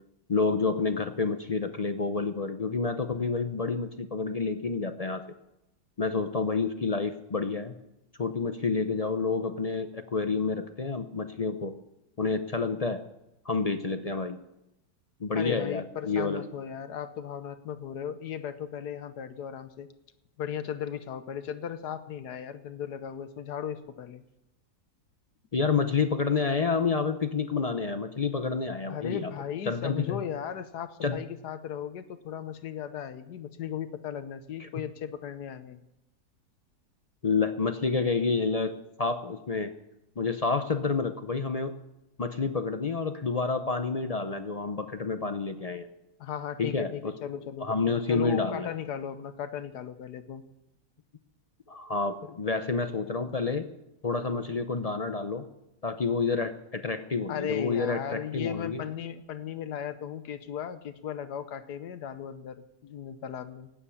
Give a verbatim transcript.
लोग जो अपने घर पे मछली रख ले वो वाली पकड़, क्योंकि मैं तो कभी भाई बड़ी मछली पकड़ के लेके नहीं जाता यहाँ से। मैं सोचता हूँ भाई उसकी लाइफ बढ़िया है, छोटी मछली लेके जाओ, लोग अपने एक्वेरियम में रखते हैं मछलियों को, उन्हें अच्छा लगता है, हम बेच लेते हैं भाई। अरे बढ़िया है भाई यार ये परेशान वाला। मत हो यार, आप तो भावनात्मक हो रहे हो। ये बैठो पहले, यहाँ बैठ जाओ आराम से। बढ़िया चादर बिछाओ पहले, चादर साफ नहीं लाया यार, गंदो लगा हुआ है इसमें, झाड़ो इसको पहले। यार मछली पकड़ने आए हैं हम, यहाँ पे पिकनिक मनाने आए हैं, मछली पकड़ने आए हैं भाई, अरे यहाँ पे भाई चादर भी। समझो यार, साफ सफाई के साथ रहोगे तो थोड़ा मछली ज्यादा आएगी, मछली को भी पता लगना चाहिए कि कोई अच्छे पकड़ने आए हैं। ल- मछली क्या कहेगी, ये ल- साफ उसमें मुझे साफ चादर में रखो भाई, हमें मछली पकड़नी है और दोबारा पानी में ही डालना है जो हम बकेट में पानी लेके आए हैं। हाँ हाँ ठीक ठीक है है ठीक है, उस चलो चलो हमने उसी चलो। में ही डालना कांटा है। निकालो अपना, कांटा निकालो पहले तो। हाँ वैसे मैं सोच रहा हूँ पहले थोड़ा सा मछलियों को दाना डालो, ताकि वो इधर अट्रैक्टिव होगी, अरे जब वो इधर यार अट्रैक्टिव ये मैं होंगी। पन्नी पन्नी में लाया तो हूँ, केचुआ केचुआ लगाओ कांटे में, डालो अंदर न, तालाब में।